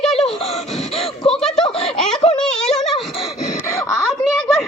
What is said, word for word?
গেল, খোকা তো এখনো এলো না। আপনি একবার